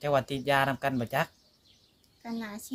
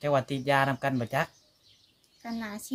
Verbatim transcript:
จังหวัดติดยานำกันบ่จักกันน่า